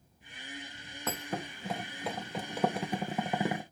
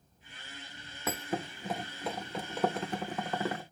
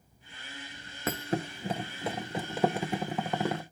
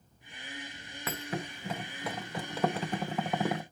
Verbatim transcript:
(no speech)